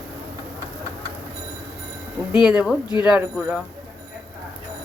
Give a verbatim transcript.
দিয়ে দেব জিরার গুঁড়ো।